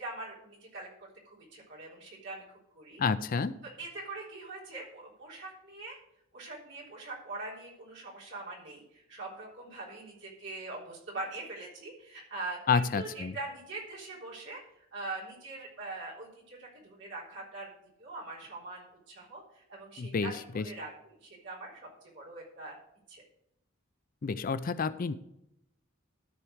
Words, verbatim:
আমার নিজে কালেক্ট করতে খুব ইচ্ছা করে এবং সেটা আমি খুব করি। আচ্ছা। তো এতে করে কি হয়েছে পো পোশাক নিয়ে পোশাক নিয়ে পোশাক পরা নিয়ে কোনো সমস্যা আমার নেই। সব রকমভাবেই নিজেকে অভ্যস্ত বানিয়ে ফেলেছি। আ আচ্ছা, কিন্তু আচ্ছা। এটা নিজের দেশে বসে আ নিজের আ ঐতিহ্যটাকে ধরে রাখাটার দিকেও আমার সমান উৎসাহ এবং সেটা বেশ, আমি বেশ। ধরে রাখবোই। সেটা আমার সবচেয়ে বড় একটা ইচ্ছে। বেশ। অর্থাৎ আপনি